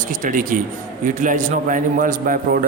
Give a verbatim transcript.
की स्टडी की utilisation of animals by product